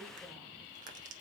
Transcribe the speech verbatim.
(no speech)